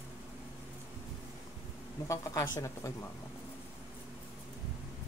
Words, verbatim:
Mukhang kakasya na to kay mama.